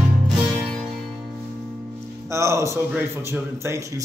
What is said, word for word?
Oh, so grateful, children. Thank you.